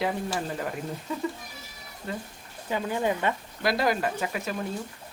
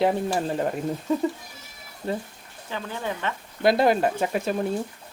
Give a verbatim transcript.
Vitamin എന്നാണല്ലോ പറയുന്നത്. ചമണിയാൽ വേണ്ട വേണ്ട വേണ്ട ചക്കച്ചമണിയും